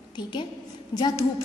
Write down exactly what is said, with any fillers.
ठीक है, या धूप